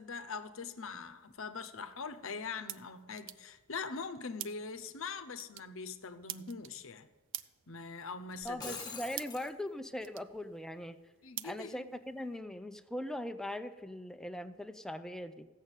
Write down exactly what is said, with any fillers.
ده او تسمع فبشرحه لها يعني او حاجة. لا ممكن بيسمع بس ما بيستخدمهوش يعني، ما او ما اه صدق. بس بتهيألي برضه مش هيبقى كله يعني. الجيل انا ال- شايفة كده ان م- مش كله هيبقى عارف ال- الامثال الشعبية دي.